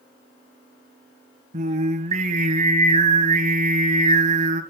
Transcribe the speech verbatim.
Beer.